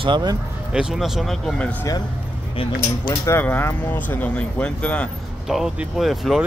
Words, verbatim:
Saben, es una zona comercial en donde encuentra ramos, en donde encuentra todo tipo de flores.